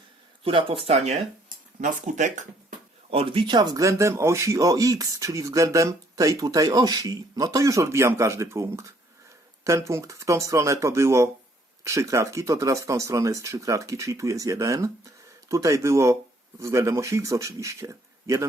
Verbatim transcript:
która powstanie na skutek odbicia względem osi O X, czyli względem tej tutaj osi. No to już odbijam każdy punkt. Ten punkt w tą stronę to było trzy kratki, to teraz w tą stronę jest trzy kratki, czyli tu jest jeden. Tutaj było względem osi X oczywiście. jeden